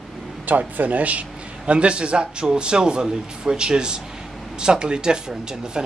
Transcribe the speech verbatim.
type finish, and this is actual silver leaf, which is subtly different in the finish.